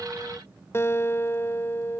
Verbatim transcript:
(no speech)